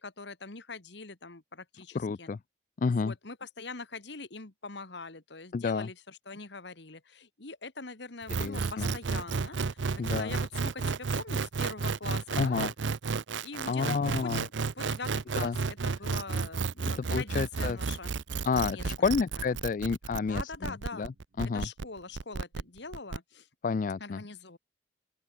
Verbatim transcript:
которые там не ходили там практически. Круто. Мгм. Вот, мы постоянно ходили, им помогали, то есть Да. делали всё, что они говорили. И это, наверное, было Интересно. постоянно, когда Да. я вот сколько себя помню с первого класса, да, Ага. и где-то по А. восьмой по девятый Да. класс это было, Это ну, традиция получается наша А, это местная. школьная какая-то ин А, местная, Да-да-да, да? да. Это Мгм. школа школа это делала, Понятно. организовывала.